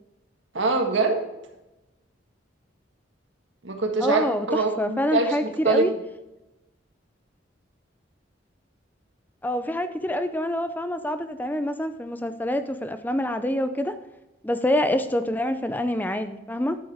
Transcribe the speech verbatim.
اه بجد. ما كنتش عارفه اه هو تحفة فعلا، في مكانش حاجات كتير قوي. مختلف. اه في حاجات كتير قوي كمان اللي هو فاهمة صعب تتعمل مثلا في المسلسلات وفي الأفلام العادية وكده، بس هي قشطة بتتعمل في الأنمي عادي، فاهمة.